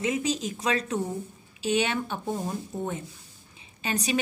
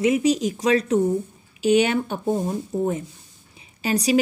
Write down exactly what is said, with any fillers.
will be equal to A M upon O M. And similarly,